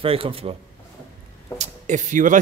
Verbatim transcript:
Very comfortable. If you would like